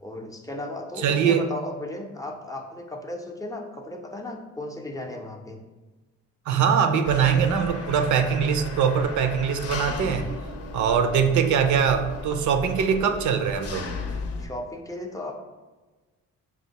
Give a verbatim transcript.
और इसके अलावा तो ये चलिए। बताओ आप मुझे, आप आपने कपड़े सोचे ना, कपड़े पता है ना कौन से ले जाने हैं वहां पे? हाँ, अभी बनाएंगे ना हम लोग पूरा packing list, proper packing list बनाते हैं और देखते क्या क्या। तो शॉपिंग के लिए कब चल रहे हैं हम लोग? शॉपिंग के लिए तो आप